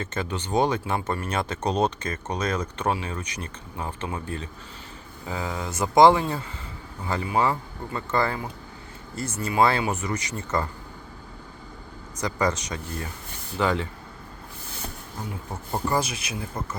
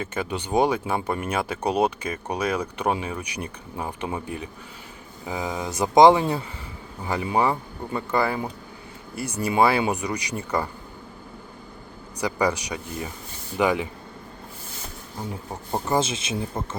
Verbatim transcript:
яке дозволить нам поміняти колодки, коли електронний ручник на автомобілі. Запалення, гальма вмикаємо і знімаємо з ручника. Це перша дія. Далі. А ну, покаже чи не покаже?